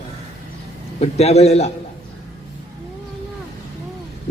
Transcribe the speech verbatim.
पण त्यावेळेला